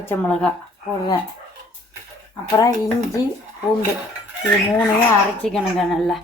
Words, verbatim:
பச்சை மிளகா போடுறேன். அப்புறம் இஞ்சி பூண்டு இது மூணையும் அரைச்சிக்கணுங்க நல்லா.